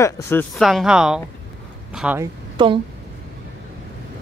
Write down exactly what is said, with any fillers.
十三号台东。